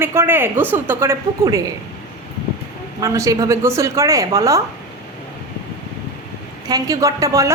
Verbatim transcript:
করে গোসল তো করে পুকুরে, মানুষ এইভাবে গোসল করে? বলো থ্যাংক ইউ গডটা বলো।